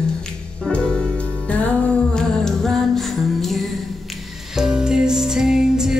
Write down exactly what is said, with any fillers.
Now I run from you. This tainted